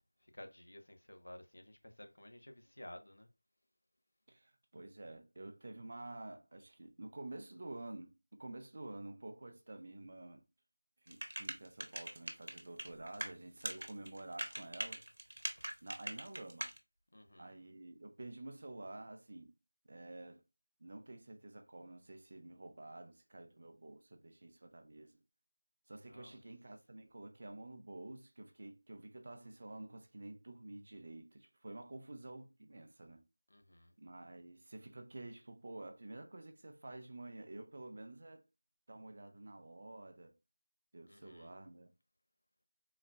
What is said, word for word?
ficar dias sem celular, assim, a gente percebe como a gente é viciado, né? Pois é, eu teve uma, acho que no começo do ano, no começo do ano, um pouco antes da minha irmã vir vir para São Paulo também fazer doutorado, a gente saiu comemorar com ela, na- aí na lama. Uhum. Aí eu perdi meu celular, assim, é, não tenho certeza como, não sei se me roubaram, se caiu do meu bolso, eu deixei em cima da mesa. Só sei que eu cheguei em Nossa. casa também, coloquei a mão no bolso, que eu fiquei, que eu vi que eu tava sem celular, não consegui nem dormir direito. Tipo, foi uma confusão imensa, né? Uhum. Mas você fica aqui, tipo, pô, a primeira coisa que você faz de manhã, eu pelo menos é dar uma olhada na hora, ver o Uhum. celular, né?